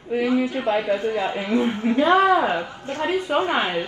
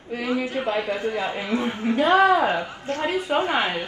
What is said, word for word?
Eating YouTube, I bet you got angry. Yeah, the patty's so nice.